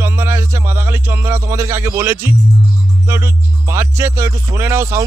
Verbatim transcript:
চন্দনা এসেছে, মাদাখালী চন্দনা তোমাদেরকে আগে বলেছি, তো একটু বাজছে, তো একটু শুনে নাও সাউন্ড।